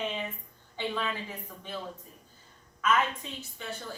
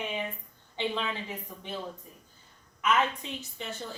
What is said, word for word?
has a learning disability. I teach special